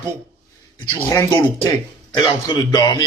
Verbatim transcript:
peau. Et tu rentres dans le con. Elle est en train de dormir.